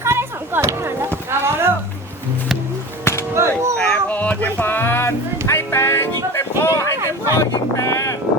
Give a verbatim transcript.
ข้าได้สองก่อนเท่านั้นแล้วกล้าเอาเร็วแต่พอเจฟานให้แต่ยิงเต็มข้อให้เต็มข้อยิงแต่